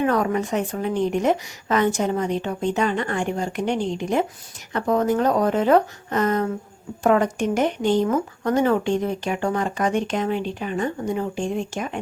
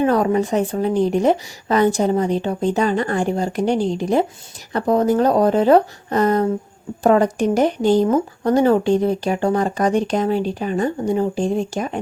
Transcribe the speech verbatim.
Normal സൈസുള്ള needle വാങ്ങിച്ചാലും മതി കേട്ടോ. അപ്പോൾ ഇതാണ് ആരി വർക്കിൻ്റെ നീഡിൽ. അപ്പോൾ നിങ്ങൾ ഓരോരോ പ്രോഡക്റ്റിൻ്റെ നെയിമും ഒന്ന് നോട്ട് ചെയ്ത് വെക്കുക കേട്ടോ, മറക്കാതിരിക്കാൻ വേണ്ടിയിട്ടാണ്. ഒന്ന് നോട്ട് ചെയ്ത് വെക്കുക.